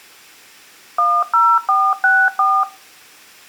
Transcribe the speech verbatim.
(no speech)